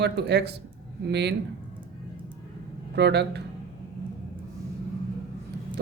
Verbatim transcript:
to X main product.